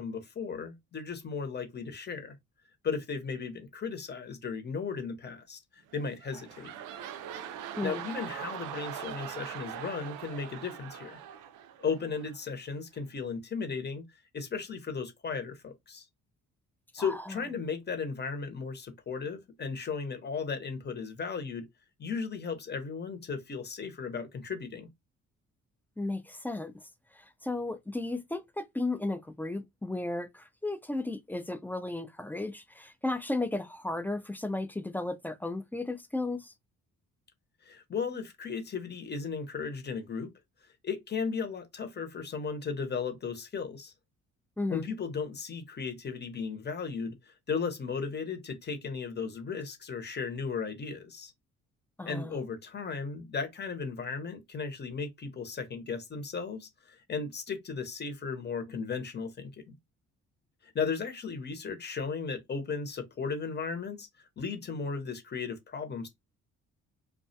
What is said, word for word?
before, they're just more likely to share. But if they've maybe been criticized or ignored in the past, they might hesitate. Now, Mm. even how the brainstorming session is run can make a difference here. Open ended sessions can feel intimidating, especially for those quieter folks. So, trying Oh. to make that environment more supportive and showing that all that input is valued usually helps everyone to feel safer about contributing. Makes sense. So, do you think that being in a group where creativity isn't really encouraged can actually make it harder for somebody to develop their own creative skills? Well, if creativity isn't encouraged in a group, it can be a lot tougher for someone to develop those skills. When Hmm. people don't see creativity being valued, they're less motivated to take any of those risks or share newer ideas. And Uh, over time, that kind of environment can actually make people second guess themselves and stick to the safer, more conventional thinking. Now, there's actually research showing that open, supportive environments lead to more of this creative problems.